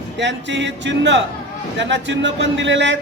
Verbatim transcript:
त्यांची चिन्ह त्यांना चिन्ह पण दिलेले आहेत.